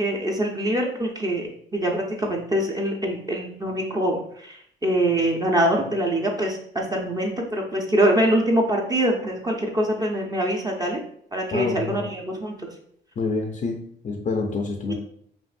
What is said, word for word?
que es el Liverpool, que, que ya prácticamente es el, el, el único eh, ganador de la liga, pues hasta el momento, pero pues quiero verme el último partido, entonces cualquier cosa pues me, me avisa, dale, para que Ah, si algo nos bueno, miremos juntos. muy bien, sí, espero entonces tú.